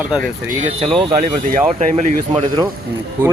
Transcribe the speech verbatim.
ಮಾಡ್ತಾ ಇದ್ದೀವಿ ಸರ್. ಈಗ ಚಲೋ ಗಾಳಿ ಬರ್ತದೆ. ಯಾವ ಟೈಮಲ್ಲಿ ಯೂಸ್ ಮಾಡಿದ್ರು